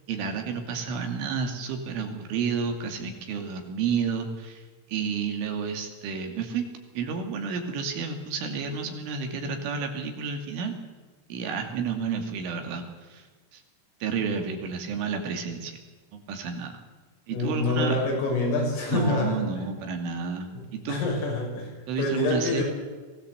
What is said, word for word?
y la verdad que no pasaba nada, súper aburrido, casi me quedo dormido y luego este me fui. Y luego, bueno, de curiosidad me puse a leer más o menos de qué trataba la película al final y ya, menos mal me fui, la verdad. Terrible la película, se llama La Presencia, no pasa nada. ¿Y tú ¿No me la alguna? recomiendas? No, no, para nada. ¿Y tú? ¿Tú has visto Pues alguna mira que yo, serie?